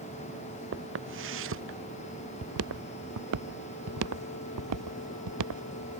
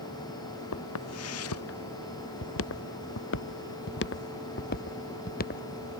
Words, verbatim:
(no speech)